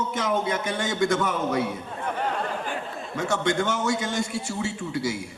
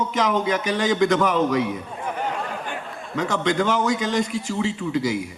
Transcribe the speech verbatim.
क्या हो गया? कह रहा ये विधवा हो गई है। मैं कहा विधवा हो गई? कह रहा इसकी चूड़ी टूट गई है।